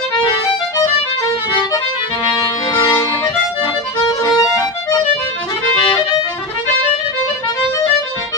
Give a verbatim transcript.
(no speech)